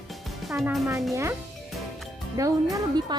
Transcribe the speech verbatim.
tanamannya daunnya lebih